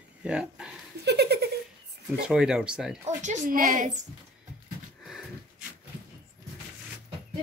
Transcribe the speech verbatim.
Yeah. And throw it outside. Oh, just nice.